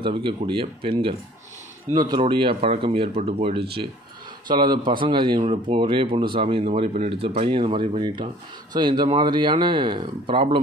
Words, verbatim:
தவிக்கக்கூடிய பெண்கள், இன்னொருத்தருடைய பழக்கம் ஏற்பட்டு போயிடுச்சு. ஸோ அல்லது பசங்க என்னோட ஒரே பொண்ணு சாமி இந்த மாதிரி பண்ணிடுச்சு, பையன் இந்த மாதிரி பண்ணிட்டான். ஸோ இந்த மாதிரியான ப்ராப்ளம்